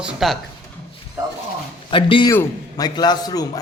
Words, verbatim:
stuck. Come on. Adieu, my classroom.